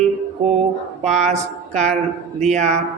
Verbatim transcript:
को पास कर दिया।